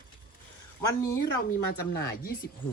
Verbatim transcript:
วันนี้เรามีมาจำหน่ายยี่สิบหัว